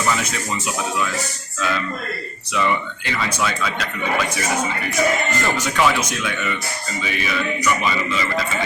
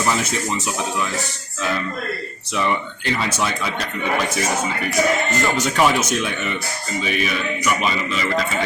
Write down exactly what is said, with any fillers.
vanished it once off of his eyes. Um, so, in hindsight, I'd definitely play two of this in the future. There's a, there's a card you'll see later in the uh, trap lineup that I would definitely